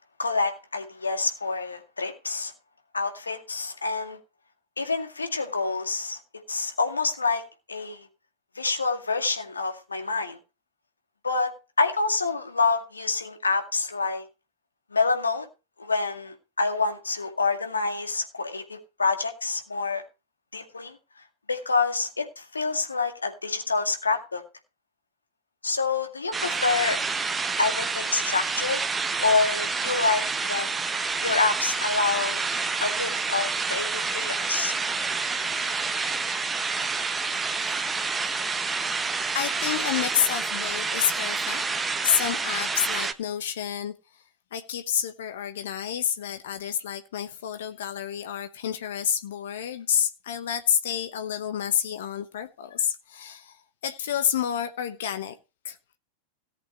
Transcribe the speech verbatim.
collect ideas for trips, outfits, and even future goals. It's almost like a visual version of my mind. But I also love using apps like Melanote when I want to organize creative projects more deeply because it feels like a digital scrapbook. So, do you prefer everything structured or do you like when your apps allow a bit of creativity? I think a mix of both is perfect. Some apps like Notion, I keep super organized, but others like my photo gallery or Pinterest boards, I let stay a little messy on purpose. It feels more organic.